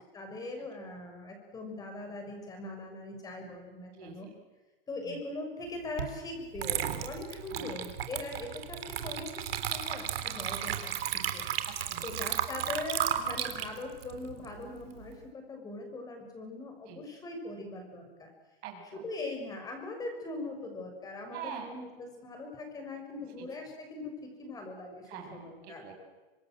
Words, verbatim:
তাদের আ একদম দাদা-দাদি, চা নানা-নানি যাই বলেন না জি, কেন। জি। তো এগুলোর থেকে তারা শিখবে। অনেক সুন্দর। এরা এদের কাছ থেকে অনেক কিছু শেখার আছে বড়দের কাছ থেকে। তো আসলেই। বাচ্চাদের মানে ভালোর জন্য, ভালো মন মানসিকতা গড়ে তোলার জন্য জি। অবশ্যই পরিবার দরকার। শুধু একদম। এই না, আমাদের জন্য তো দরকার। আমাদের হ্যাঁ। মন মেজাজ ভালো থাকে না কিন্তু জি, ঘুরে জি। আসলে কিন্তু ঠিকই ভালো লাগে সেই হ্যাঁ, হ্যাঁ, সময়টা। এটাই।